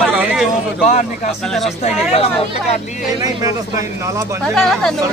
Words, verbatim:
बाहर निकासी का रास्ता ही नहीं।